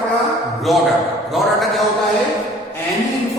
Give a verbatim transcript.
Broad data. Broad data क्या होता है? एनी